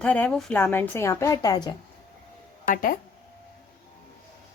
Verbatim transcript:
पत्थर है वो फिलामेंट से यहाँ पे अटैच है। पार्ट है